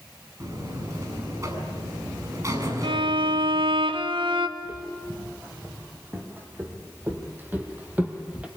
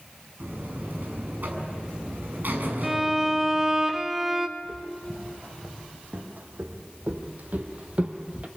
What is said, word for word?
(no speech)